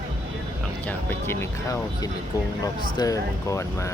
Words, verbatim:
หลังจากไปกินข้าวกินกุ้ง lobster มังกรมา